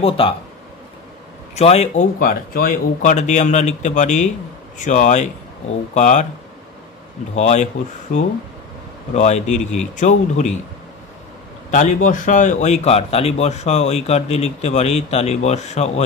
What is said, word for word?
দেবতা চয় ঔকার চয় ঔকার দিয়ে আমরা লিখতে পারি চয় ঔকার ধয় হস্যু রয় দীর্ঘী চৌধুরী। তালিবর্ষা ঐকার তালিবর্ষা ঐকার দিয়ে লিখতে পারি তালিবর্ষা